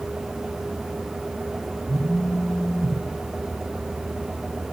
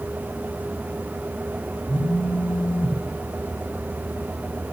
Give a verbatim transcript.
(no speech)